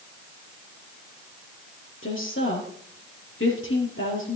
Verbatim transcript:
Just so, fifteen thousand